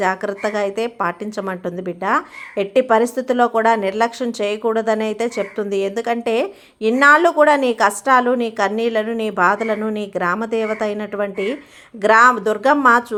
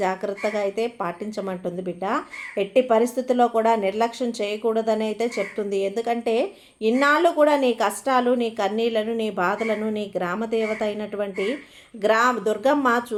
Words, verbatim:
జాగ్రత్తగా అయితే పాటించమంటుంది బిడ్డ. ఎట్టి పరిస్థితుల్లో కూడా నిర్లక్ష్యం చేయకూడదని అయితే చెప్తుంది. ఎందుకంటే ఇన్నాళ్ళు కూడా నీ కష్టాలు, నీ కన్నీళ్లను, నీ బాధలను నీ గ్రామదేవత అయినటువంటి గ్రామ దుర్గమ్మ చూ